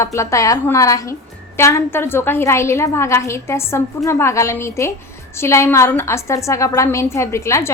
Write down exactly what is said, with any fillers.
आपला तयार होणार आहे। त्यानंतर जो काही राहिलेला भाग आहे त्या संपूर्ण भागाला मी इथे शिलाई मारून अस्तरचा कपडा मेन फॅब्रिकला